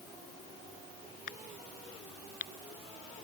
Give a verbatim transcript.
(no speech)